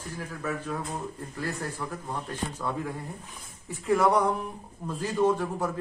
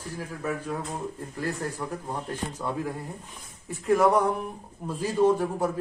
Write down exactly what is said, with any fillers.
Oxygenated bed जो है वो इन प्लेस है इस वक्त, वहाँ पेशेंट्स आ भी रहे हैं। इसके अलावा हम मजीद और जगहों पर भी